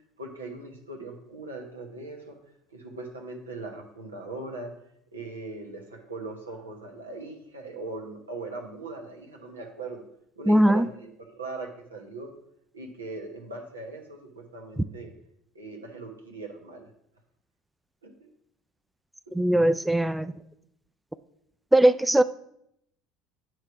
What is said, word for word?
porque hay una historia oscura detrás de eso, que supuestamente la fundadora eh, le sacó los ojos a la hija, o, o era muda la hija, no me acuerdo. Una Ajá. historia rara que salió y que en base a eso supuestamente eh, la Hello Kitty era mala. Yo decía, pero es que son